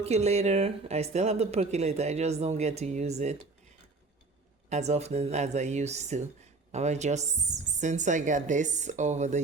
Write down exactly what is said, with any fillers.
Percolator. I still have the percolator. I just don't get to use it as often as I used to. I was just, since I got this over the